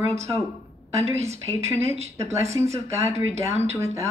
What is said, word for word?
world's hope. Under his patronage, the blessings of God redound to a thousand